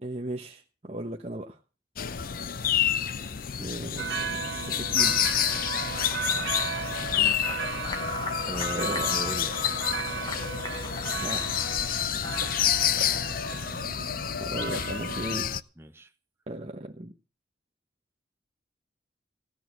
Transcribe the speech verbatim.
إيه ماشي، اقول لك انا بقى. إيه، سكاكين. آه، مورية. لا، اقول لك انا فين. ماشي. آه،